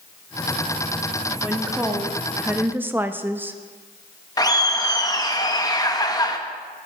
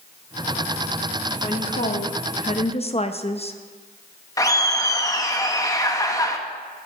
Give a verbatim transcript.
When cold, cut into slices.